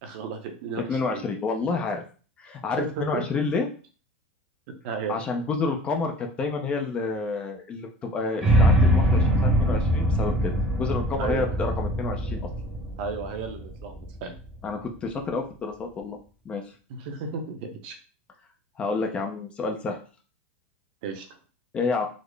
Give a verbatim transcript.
غلط اتنين وعشرين. والله عارف عارف اتنين وعشرين ليه؟ ايوه عشان جزر القمر كانت دايما هي اللي, اللي بتبقى بتعدي ال واحد وعشرين سنه اتنين وعشرين بسبب كده. جزر القمر هي ايوه رقم اتنين وعشرين اصلا. ايوه هي اللي بتلخبط فعلا. انا كنت شاطر قوي في الدراسات والله. ماشي ماشي. هقول لك يا عم سؤال سهل. قشطة. ايه يا عم